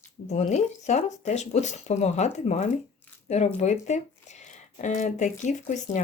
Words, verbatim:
вони зараз теж будуть допомагати мамі робити е, такі вкусняшки.